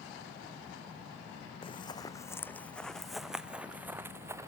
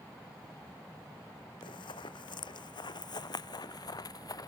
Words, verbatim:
(no speech)